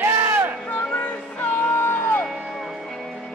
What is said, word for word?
Yeah!